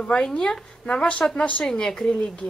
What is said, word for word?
войне на ваше отношение к религии?